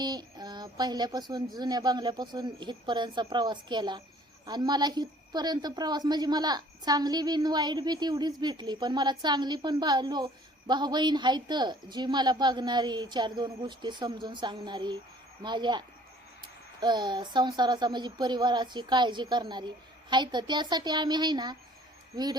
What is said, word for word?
मी पहिल्यापासून जुन्या बंगल्यापासून इथपर्यंतचा प्रवास केला आणि मला इथपर्यंत प्रवास म्हणजे मला चांगली बी वाईट बी तेवढीच भेटली, पण मला चांगली पण लो भाऊ बहीण आहेत जी मला बघणारी, चार दोन गोष्टी समजून सांगणारी, माझ्या संसाराचा म्हणजे परिवाराची काळजी करणारी आहेत. त्यासाठी आम्ही आहे ना व्हिडिओ